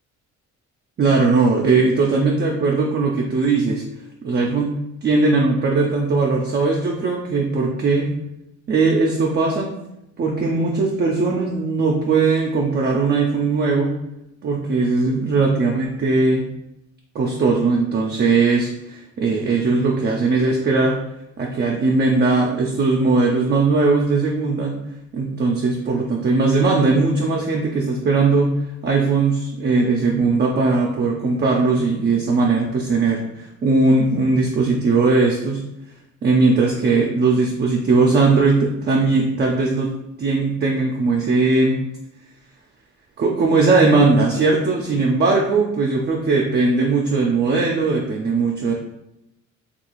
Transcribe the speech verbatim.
Claro, no, eh, totalmente de acuerdo con lo que tú dices. Los iPhone tienden a no perder tanto valor. ¿Sabes? Yo creo que ¿por qué eh, esto pasa? Porque muchas personas no pueden comprar un iPhone nuevo porque es relativamente costoso. Entonces, eh, ellos lo que hacen es esperar a que alguien venda estos modelos más nuevos de segunda. Entonces, por lo tanto, hay más demanda, hay mucha más gente que está esperando iPhones eh, de segunda para poder comprarlos y, y de esta manera pues tener un, un dispositivo de estos. Eh, mientras que los dispositivos Android también tal vez no tien- tengan como ese co- como esa demanda, ¿cierto? Sin embargo, pues yo creo que depende mucho del modelo, depende mucho